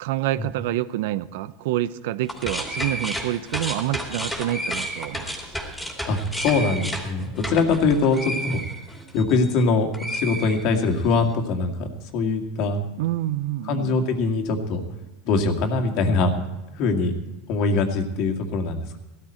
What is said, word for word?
考えうん。方が良くないのか、効率化できては次の日の効率化にもあんまり繋がってないかなとは思います。あ、そうなんですね。どちらかというと、ちょっと翌日の仕事に対する不安とかなんか、そういったうんうん。感情的にちょっとどうしようかなみたいな風に思いがちっていうところなんですか？